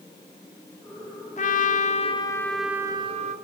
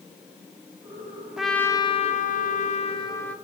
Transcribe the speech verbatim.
(no speech)